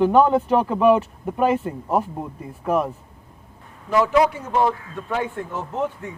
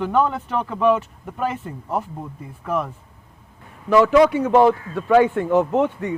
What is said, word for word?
So now let's talk about the pricing of both these cars. Now talking about the pricing of both these